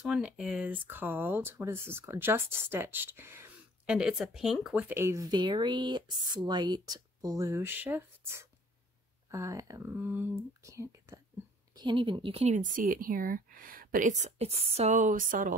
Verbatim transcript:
one is called, what is this called? Just Stitched. And it's a pink with a very slight blue shift. I um, can't get that. Can't even, you can't even see it here. But it's it's so subtle.